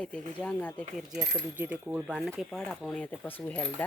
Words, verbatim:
ਤੇ ਜਾਾਂਗਾ ਤੇ ਫਿਰ ਜੇ ਇੱਕ ਦੂਜੇ ਦੇ ਕੋਲ ਬੰਨ ਕੇ ਪਹਾੜਾ ਪਾਉਣੇ ਤੇ ਪਸ਼ੂ ਹਿਲਦਾ